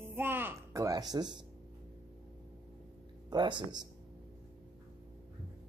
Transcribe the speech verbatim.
that? Glasses. Glasses.